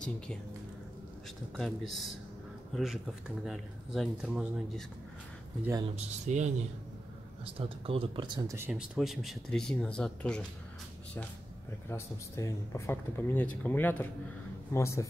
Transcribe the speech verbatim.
штука без рыжиков и так далее. Задний тормозной диск в идеальном состоянии. Остаток колодок процентов семьдесят-восемьдесят. Резина зад тоже вся в прекрасном состоянии. По факту поменять аккумулятор, масло